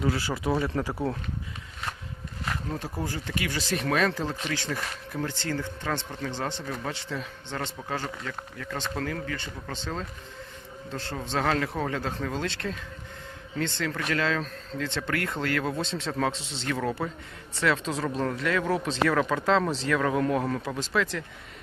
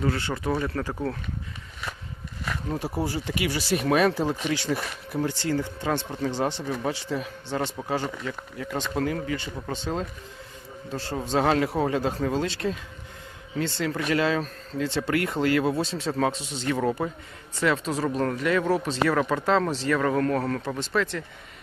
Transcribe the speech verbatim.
Дуже шорт-огляд на таку, ну, таку вже, такий вже сегмент електричних комерційних транспортних засобів. Бачите, зараз покажу, як якраз по ним більше попросили. Тому що в загальних оглядах невеличке місце їм приділяю. Дивіться, приїхали Є В вісімдесят Maxus з Європи. Це авто зроблено для Європи, з європортами, з євровимогами по безпеці.